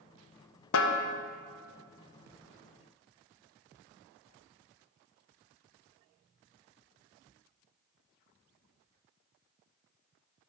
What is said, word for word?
(no speech)